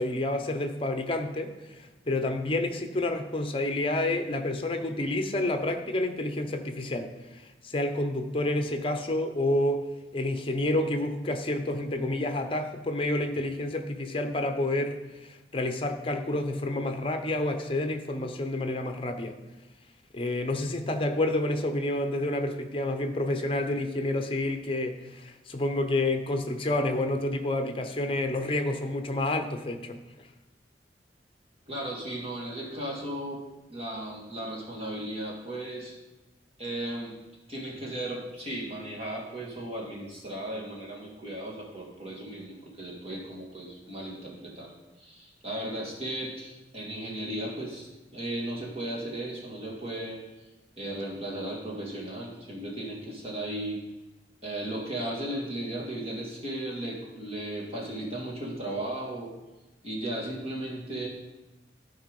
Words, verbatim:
responsabilidad va a ser del fabricante, pero también existe una responsabilidad de la persona que utiliza en la práctica la inteligencia artificial, sea el conductor en ese caso o el ingeniero que busca ciertos, entre comillas, atajos por medio de la inteligencia artificial para poder realizar cálculos de forma más rápida o acceder a la información de manera más rápida. Eh, no sé si estás de acuerdo con esa opinión desde una perspectiva más bien profesional de un ingeniero civil, que supongo que en construcciones o en otro tipo de aplicaciones los riesgos son mucho más altos, de hecho. Claro, sí, no, en ese caso la, la responsabilidad pues eh, tiene que ser, sí, manejada pues o administrada de manera muy cuidadosa por, por eso mismo, porque se puede como pues malinterpretar. La verdad es que en ingeniería pues eh, no se puede hacer eso, no se puede eh, reemplazar al profesional, siempre tienen que estar ahí. Eh, lo que hace la inteligencia artificial es que le, le facilita mucho el trabajo y ya simplemente